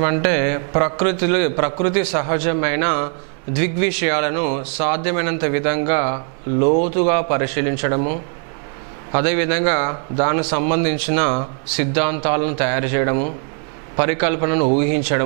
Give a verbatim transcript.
అంటే ప్రకృతిలో ప్రకృతి సహజమైన ద్విగ్విషయాలను సాధ్యమైనంత విధంగా లోతుగా పరిశీలించడము, అదేవిధంగా దానికి సంబంధించిన సిద్ధాంతాలను తయారు చేయడము, పరికల్పనను ఊహించడం